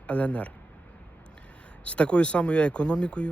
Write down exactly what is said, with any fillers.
ел ен ер. З такою самою економікою